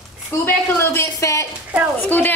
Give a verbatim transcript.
Scoot back a little bit, fat. Scoot down.